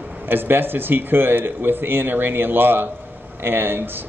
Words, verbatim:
as best as he could within Iranian law, and